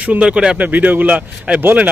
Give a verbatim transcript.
সুন্দর করে আপনার ভিডিওগুলা বলেন